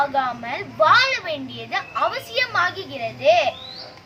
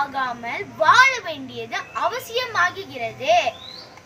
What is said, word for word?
ஆகாமல் வாழ வேண்டியது அவசியமாகிறது.